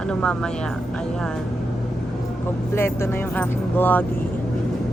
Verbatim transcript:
ano mamaya. Ayan. Kompleto na yung aking vloggy.